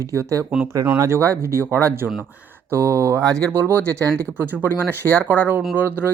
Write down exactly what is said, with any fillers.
ভিডিওতে অনুপ্রেরণা যোগায় ভিডিও করার জন্য। তো আজকের বলবো যে চ্যানেলটিকে প্রচুর পরিমাণে শেয়ার করারও অনুরোধ রইল।